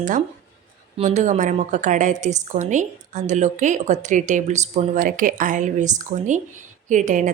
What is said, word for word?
చేసుకుందాం. ముందుగా మనం ఒక కడాయి తీసుకొని అందులోకి ఒక త్రీ టేబుల్ స్పూన్ వరకే ఆయిల్ వేసుకొని హీట్ అయిన